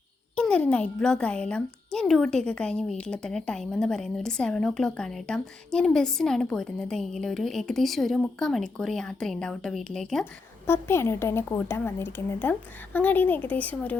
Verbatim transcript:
ഇന്നൊരു night vlog ആയാലും ഞാൻ ഡ്യൂട്ടിയൊക്കെ കഴിഞ്ഞ് വീട്ടിലെത്തേണ്ട ടൈം എന്ന് പറയുന്നത് ഒരു സെവൻ ഓ ക്ലോക്കാണ് കേട്ടോ. ഞാൻ ബസ്സിനാണ് പോരുന്നത് എങ്കിൽ ഒരു ഏകദേശം ഒരു മുക്കാൽ മണിക്കൂർ യാത്ര ഉണ്ടാവും കേട്ടോ വീട്ടിലേക്ക്. പപ്പയാണ് കേട്ടോ എന്നെ കൂട്ടാൻ വന്നിരിക്കുന്നത്. അങ്ങാടിയിൽ നിന്ന് ഏകദേശം ഒരു